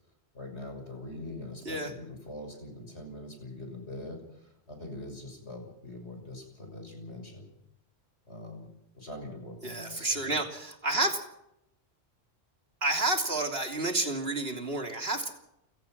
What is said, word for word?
Right now with the reading, and especially Yeah. if you can fall asleep in ten minutes when you get into bed, I think it is just about being more disciplined, as you mentioned, um, which I need to work on Yeah, for sure. myself. Now, I have I have thought about you mentioned reading in the morning. I have